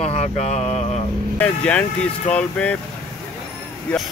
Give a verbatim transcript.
Mahakal. Jain tea stall पे